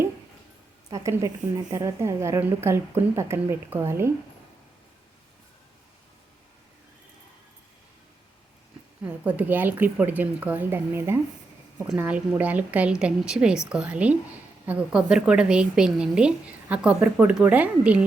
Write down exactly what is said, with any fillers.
పక్కన పెట్టుకున్న తర్వాత రెండు కలుపుకుని పక్కన పెట్టుకోవాలి. కొద్దిగా యాలకుల పొడి జమ్ముకోవాలి. దాని మీద ఒక నాలుగు మూడు యాలక్కాయలు దంచి వేసుకోవాలి. కొబ్బరి కూడా వేగిపోయిందండి. ఆ కొబ్బరి పొడి కూడా దీని